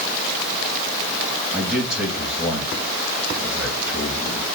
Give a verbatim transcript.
I did take his life, as I've told you.